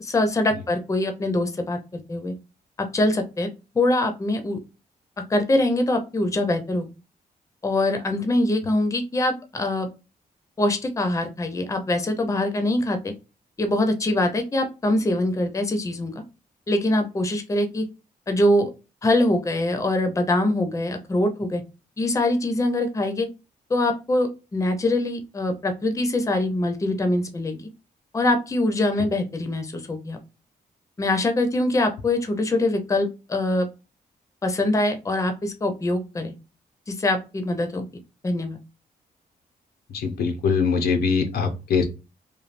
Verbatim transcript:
स सड़क जी। पर कोई अपने दोस्त से बात करते हुए, आप चल सकते हैं। थोड़ा आप में उ अ, करते रहेंगे तो आपकी ऊर्जा बेहतर होगी। और अंत में ये कहूँगी कि आप अ, पौष्टिक आहार खाइए। आप वैसे तो बाहर का नहीं खाते, ये बहुत अच्छी बात है कि आप कम सेवन करते हैं ऐसी चीज़ों का। लेकिन आप कोशिश करें कि जो फल हो गए और बादाम हो गए, अखरोट हो गए, ये सारी चीज़ें अगर खाएँगे तो आपको नेचुरली अ, प्रकृति से सारी मल्टीविटामिन्स मिलेगी और आपकी ऊर्जा में बेहतरी महसूस होगी आप मैं आशा करती हूँ कि आपको ये छोटे-छोटे विकल्प अ, पसंद आए और आप इसका उपयोग करें, जिससे आपकी मदद होगी। धन्यवाद। जी, बिल्कुल मुझे भी आपके